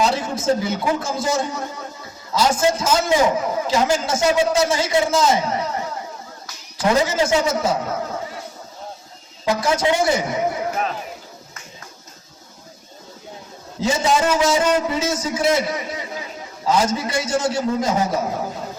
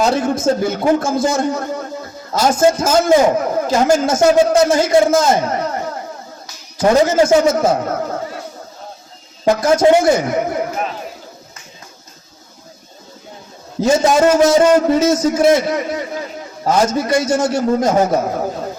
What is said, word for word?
शारीरिक रूप से बिल्कुल कमजोर है, आज से ठान लो कि हमें नशा पत्ता नहीं करना है। छोड़ोगे नशा पत्ता? पक्का छोड़ोगे? ये दारू वारू बीड़ी सिगरेट आज भी कई जनों के मुंह में होगा।